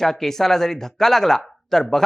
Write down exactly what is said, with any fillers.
केसाला जरी धक्का लागला तर बघा